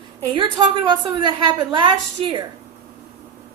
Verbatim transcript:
And you're talking about something that happened last year.